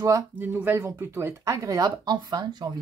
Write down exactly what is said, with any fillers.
des nouvelles vont plutôt être agréables. Enfin, j'ai envie